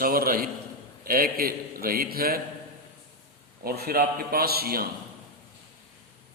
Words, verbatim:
सवर रहित, ए के रहित है, और फिर आपके पास यां,